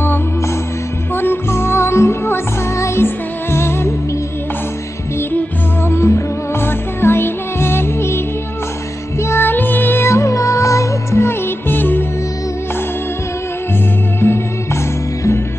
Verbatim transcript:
คนของยอดสายแสนเปียวอินพรหมโปรดได้แลเลี้ยวอย่าเลี้ยวลอยใจเป็น